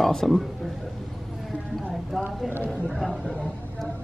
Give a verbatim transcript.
Awesome.